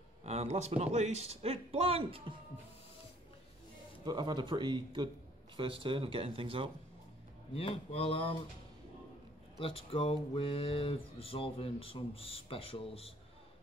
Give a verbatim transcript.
And last but not least, it's blank! But I've had a pretty good first turn of getting things out. Yeah, well, um, let's go with resolving some specials.